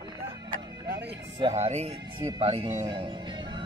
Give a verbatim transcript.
Sehari sih paling